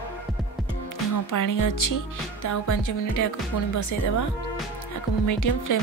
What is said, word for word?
हाँ पानी अच्छी तो पाँच मिनट या पुणी बसईदेवा मीडियम फ्लेम